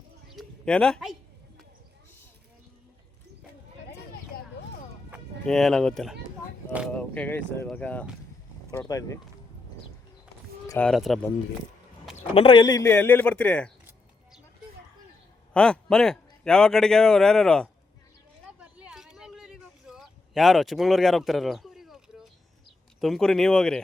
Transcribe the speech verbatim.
ಏನ ಏನಾಗುತ್ತಿಲ್ಲ. Okay guys, ಇವಾಗ ಹೊರಡ್ತಾ ಇದ್ವಿ, ಕಾರ್ ಹತ್ರ ಬಂದ್ವಿ. ಬನ್ರ ಎಲ್ಲಿ ಇಲ್ಲಿ ಎಲ್ಲಿ ಎಲ್ಲಿ ಬರ್ತೀರಿ? ಹಾಂ ಬನ್ನಿ. ಯಾವ ಕಡೆಗೆ ಯಾವ್ಯಾವ ಯಾರ್ಯಾರು ಯಾರು ಚಿಕ್ಕಮಂಗ್ಳೂರಿಗೆ ಯಾರು ಹೋಗ್ತಿರೋರು? ತುಮಕೂರಿಗೆ ನೀವು ಹೋಗ್ರಿ.